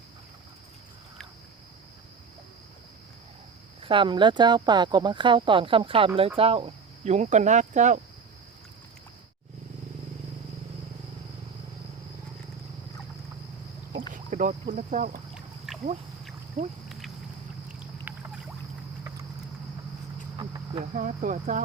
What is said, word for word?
ค่ำแล้วเจ้าป่าก็มาเข้าตอนค่ำๆเลยเจ้ายุงก็นักเจ้ากระโดดพุ่นแล้วเจ้าโอ้ยโอ้ยเหลือห้าตัวเจ้า